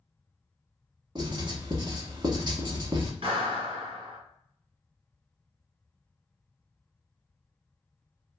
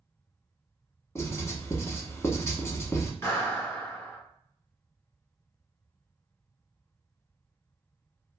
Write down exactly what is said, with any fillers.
(no speech)